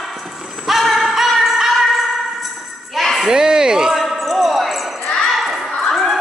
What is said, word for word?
Hey!